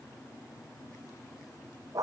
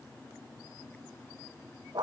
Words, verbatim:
(no speech)